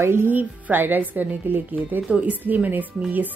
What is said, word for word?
oil ही fried rice करने के लिए किए थे, तो इसलिए मैंने इसमें ये